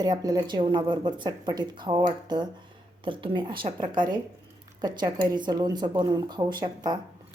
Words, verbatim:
तरी आपल्याला जेवणाबरोबर चटपटीत खावं वाटतं, तर तुम्ही अशा प्रकारे कच्च्या कैरीचं लोणचं बनवून खाऊ शकता.